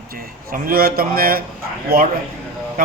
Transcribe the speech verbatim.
સમજો તમને વોટર